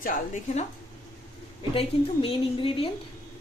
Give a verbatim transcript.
চাল দেখে না, এটাই কিন্তু মেন ইনগ্রেডিয়েন্ট।